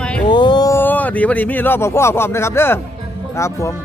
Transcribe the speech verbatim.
โอ้ดีพอดีมีรอบพ่อพร้อมนะครับเด้อครับผม